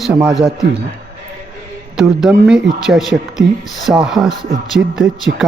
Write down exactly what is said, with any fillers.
समाजातील दुर्दम्य इच्छाशक्ती, साहस, जिद्द, चिकाटी